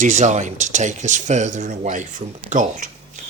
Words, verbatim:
designed to take us further away from God.